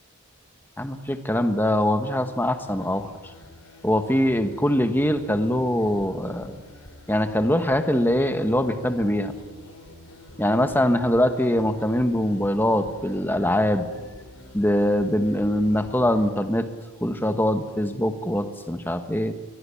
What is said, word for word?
يا عم مفيش الكلام ده، هو مفيش حاجة اسمها أحسن وأوحش. هو في كل جيل كان له آه، يعني كان له الحاجات اللي إيه اللي هو بيهتم بيها. يعني مثلا احنا دلوقتي مهتمين بالموبايلات، بالألعاب، ب- بإن- إنك تقعد على الإنترنت كل شوية، تقعد فيسبوك، واتس، مش عارف إيه.